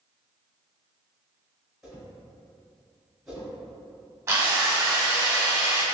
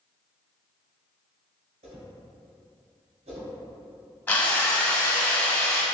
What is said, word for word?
(no speech)